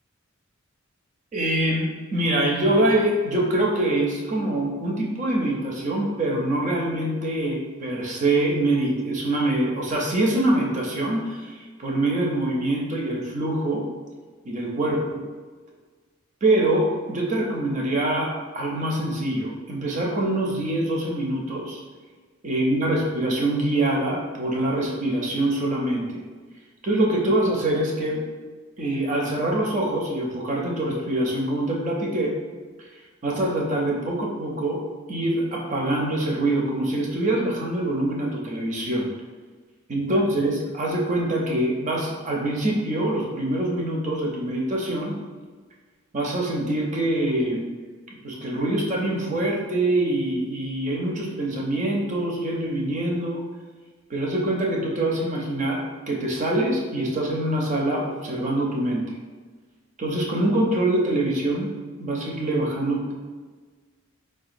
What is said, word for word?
Eh, mira, el yoga eh, yo creo que es como un tipo de meditación, pero no realmente per se medit es una, me- o sea, sí es una meditación por medio del movimiento y del flujo y del cuerpo, pero yo te recomendaría algo más sencillo, empezar con unos diez, doce minutos, eh, una respiración guiada por la respiración solamente. Entonces lo que tú vas a hacer es que eh, al cerrar los ojos y enfocarte en tu respiración como te platiqué, vas a tratar de poco a poco ir apagando ese ruido, como si le estuvieras bajando el volumen a tu televisión. Entonces, haz de cuenta que vas al principio, los primeros minutos de tu meditación, vas a sentir que, pues, que el ruido está bien fuerte y, y hay muchos pensamientos yendo y viniendo, pero haz de cuenta que tú te vas a imaginar que te sales y estás en una sala observando tu mente. Entonces, con un control de televisión vas a irle bajando.